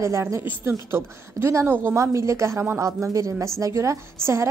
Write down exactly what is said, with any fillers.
üstün tutub. Dünən oğluma Milli Qəhrəman adının verilməsinə görə Səhərə